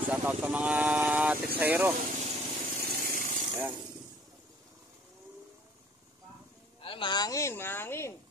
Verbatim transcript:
Shout out sa mga teksahero. Ayan. Ay, mahangin, mahangin.